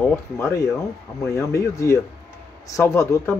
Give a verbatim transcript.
Norte, Maranhão, amanhã meio-dia. Salvador também.